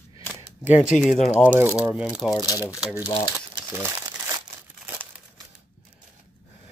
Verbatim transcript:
Guaranteed either an auto or a mem card out of every box. So.